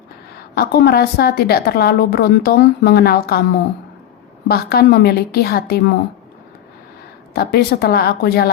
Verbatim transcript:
Aku merasa tidak terlalu beruntung mengenal kamu, bahkan memiliki hatimu. Tapi setelah aku jalani